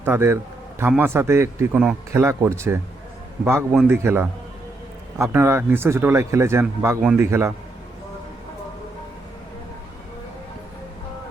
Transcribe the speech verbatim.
তাদের ঠাম্মার সাথে একটি কোনো খেলা করছে, বাঘবন্দি খেলা। আপনারা নিশ্চয়ই ছোটোবেলায় খেলেছেন বাঘবন্দি খেলা।